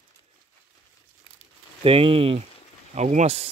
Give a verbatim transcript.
Tem algumas